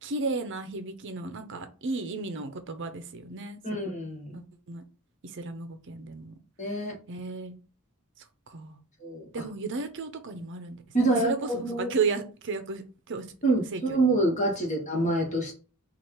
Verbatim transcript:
綺麗な響きの、なんかいい意味の言葉ですよね。うそ、あん。のイスラム語圏でも。ね。えー、そっか。そう。あ、でもユダヤ教とかにもあるんですね。ユダヤそれこそ、そっか、教旧約、旧約教うん、それ聖教にも。もうガチで名前として